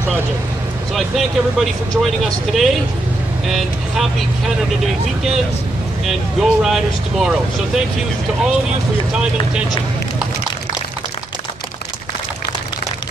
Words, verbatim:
project. So I thank everybody for joining us today, and happy Canada Day weekend, and go Riders tomorrow. So thank you to all of you for your time and attention.